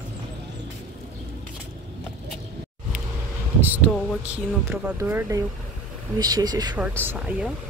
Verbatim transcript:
Estou aqui no provador, daí eu vesti esse short saia.